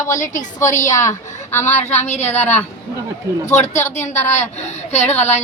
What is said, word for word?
politics করিয়া আমার স্বামীর দ্বারা প্রত্যেক দিন তারা ফেড গেলায়